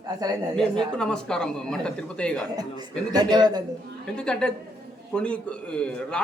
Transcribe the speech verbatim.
మీకు నమస్కారం మంట తిరుపతయ్య గారు. ఎందుకంటే ఎందుకంటే కొన్ని